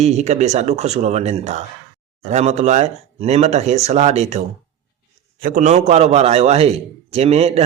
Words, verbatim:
हिक ॿिए सां ॾुख सुर वंडनि था। रहमतुल्लाह नेमत खे सलाह ॾिए थो। हिकु नओं कारोबार आयो आहे जंहिंमें